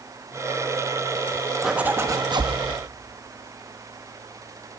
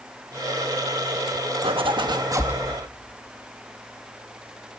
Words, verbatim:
(no speech)